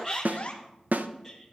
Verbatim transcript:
(no speech)